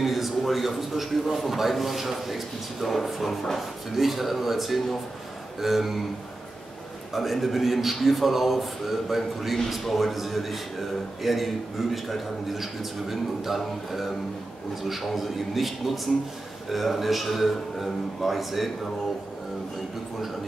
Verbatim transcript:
Ähnliches Oberliga Fußballspiel war, von beiden Mannschaften, explizit auch von, finde ich, Herrn Reitzenhoff. Ähm, am Ende bin ich im Spielverlauf äh, beim Kollegen, dass wir heute sicherlich äh, eher die Möglichkeit hatten, dieses Spiel zu gewinnen und dann ähm, unsere Chance eben nicht nutzen. Äh, an der Stelle ähm, mache ich selten, aber auch äh, meinen Glückwunsch an die